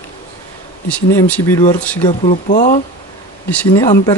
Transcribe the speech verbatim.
Di sini M C B dua ratus tiga puluh volt, di sini ampere